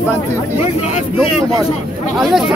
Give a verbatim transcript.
One, two, three. No more.